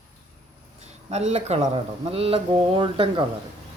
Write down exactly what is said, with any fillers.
നല്ല കളറാണ് കേട്ടോ, നല്ല ഗോൾഡൻ കളർ.